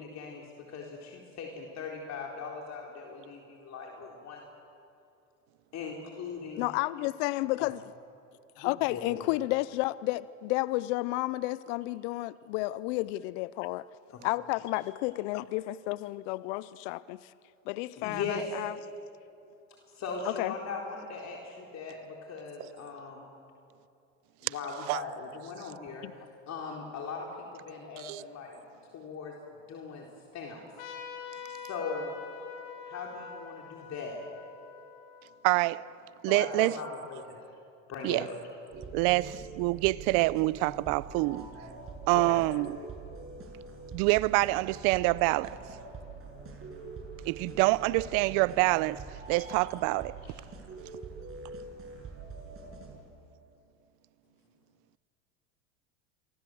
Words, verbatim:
the games, because if she's taking thirty-five dollars out, that will leave you like with one, including. No, I was just saying because. Okay, and Quita, that's your that that was your mama that's gonna be doing. Well, we'll get to that part. Okay. I was talking about the cooking and different stuff when we go grocery shopping, but it's fine. Yes. I, I, so okay. Sean, I wanted to ask you that because um, while we got what went on here, um, a lot of people been asking like towards doing stamps. So how do you want to do that? All right, let let's yeah. Let's, we'll get to that when we talk about food. Um, do everybody understand their balance? If you don't understand your balance, let's talk about it.